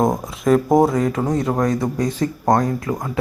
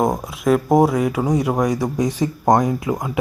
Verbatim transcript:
repo రేటును ఇరవై ఐదు బేసిక్ పాయింట్లు అంటే